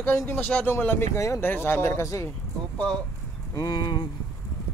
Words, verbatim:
Hindi masyadong malamig ngayon dahil Opo. Summer kasi. Opo. Mm.